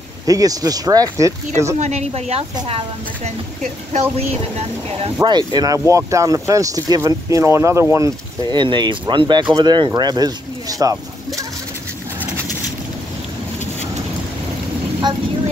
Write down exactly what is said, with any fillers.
he gets distracted. He doesn't want anybody else to have them, but then he'll leave and then get them. Right, and I walk down the fence to give an, you know, another one, and they run back over there and grab his yeah. stuff. How cute.